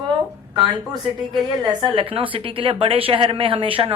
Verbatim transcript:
Kanpur city के लिए, laser Lucknow city के लिए, बड़े शहर में हमेशा